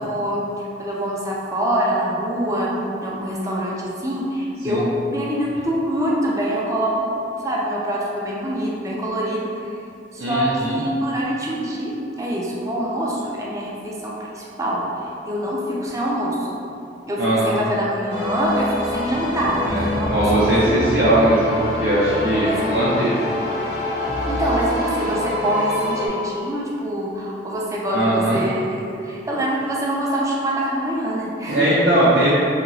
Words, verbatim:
Quando eu vou almoçar fora, na rua, em algum restaurante assim, eu Sim. me alimento muito bem, eu coloco, sabe, meu prato fica bem bonito, bem colorido. Só que Uhum. durante o dia, é isso, o almoço é minha refeição principal. Eu não fico sem almoço. Eu fico sem café Aham. da manhã, eu fico sem jantar, mas o É, meu o almoço é almoço é essencial mesmo, porque eu acho que mantém. Então, mas e você, você come assim direitinho, tipo, ou você gosta, Aham. você... Eu lembro que você não gostava de tomar café da manhã, né? É, então, tem